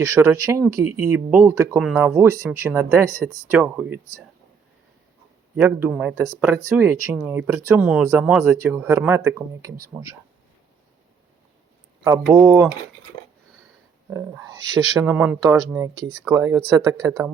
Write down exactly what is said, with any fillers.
і широченькі, і болтиком на вісім чи на десять стягуються. Як думаєте, спрацює чи ні? І при цьому замазати його герметиком якимсь може. Або ще шиномонтажний якийсь клей. Оце таке там